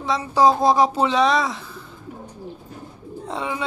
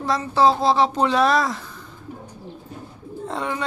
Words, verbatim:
Nanto ako kapula. Ano na